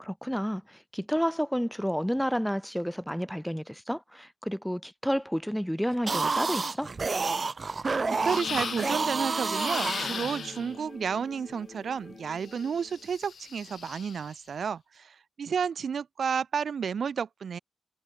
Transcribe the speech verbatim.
그렇구나. 깃털 화석은 주로 어느 나라나 지역에서 많이 발견이 됐어? 그리고 깃털 보존에 유리한 환경이 따로 있어? 깃털이 잘 보존된 화석은요, 주로 중국 랴오닝성처럼 얇은 호수 퇴적층에서 많이 나왔어요. 미세한 진흙과 빠른 매몰 덕분에